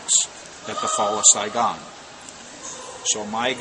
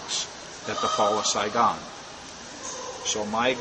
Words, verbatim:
at the fall of Saigon. So my